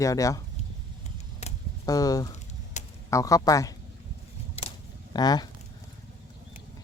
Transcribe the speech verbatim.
เดี๋ยวเดี๋ยวเออเอาเข้าไปนะ